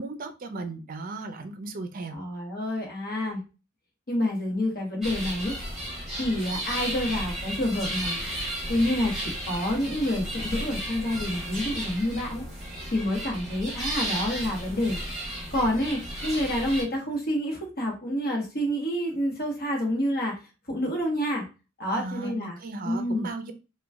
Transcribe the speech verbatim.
muốn tốt cho mình, đó là ảnh cũng xuôi theo. Trời ơi, à, nhưng mà dường như cái vấn đề này ấy, thì, à, ai rơi vào cái trường hợp này dường như là chỉ có những người phụ nữ ở trong gia đình, ví dụ giống như bạn ấy, thì mới cảm thấy, à, đó là vấn đề. Còn ấy, những người đàn ông người ta không suy nghĩ phức tạp cũng như là suy nghĩ, sâu xa giống như là phụ nữ đâu nha. Đó, cho Ờ, nên nhiều là khi họ cũng ừm. bao dung.